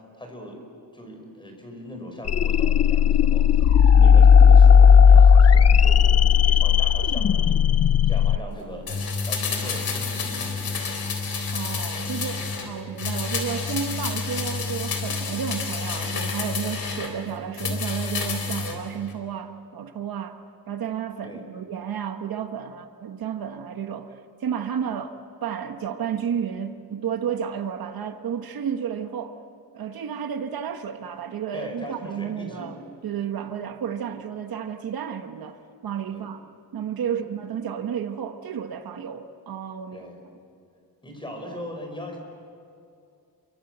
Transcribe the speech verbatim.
它就就呃就是那种像果冻一样的时候，那个那个时候就比较合适，就我们就可以放大号橡胶进去，这样的话让这个让这个味。哦，就是好，明白了，就是先放一些这个粉的这种材料，还有这个水的调料，水的调料就是酱油啊、生抽啊、老抽啊，然后再加上粉，比如盐呀、胡椒粉啊、五香粉啊这种，先把它们拌搅拌均匀，多多搅一会儿，把它都吃进去了以后，呃，这个还得再加点水吧，把这个放里面那个，对对，软和点，或者像你说的加个鸡蛋什么的往里一放，那么这个时候呢，等搅匀了以后，这时候再放油。哦，对，你搅的时候呢，你要